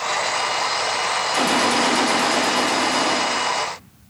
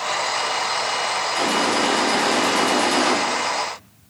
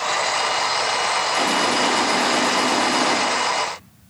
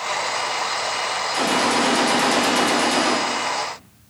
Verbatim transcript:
(no speech)